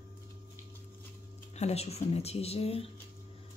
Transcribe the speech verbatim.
هلا شوفوا النتيجة.